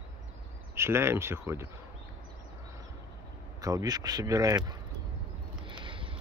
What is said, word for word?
Шляемся, ходим. Колбишку собираем.